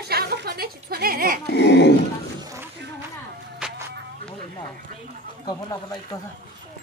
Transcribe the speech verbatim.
啥个放那去错来嘞？搞不了不来搞啥？